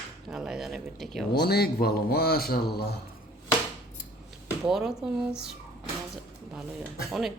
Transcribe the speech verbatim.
আল্লাহ জানে পেটে কি অবস্থা। অনেক ভালো, মাশাআল্লাহ। বড় তো মাছ ভালোই, অনেক